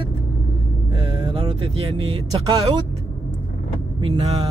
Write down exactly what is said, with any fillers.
لاروتيت يعني تقاعد منها